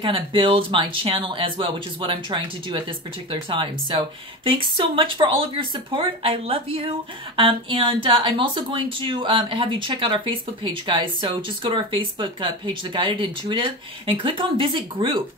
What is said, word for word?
kind of build my channel as well, which is what I'm trying to do at this particular time. So thanks so much for all of your support. I love you. Um, and uh, I'm also going to um, have you check out our Facebook page, guys. So just go to our Facebook uh, page, The Guided Intuitive, and click on Visit Group.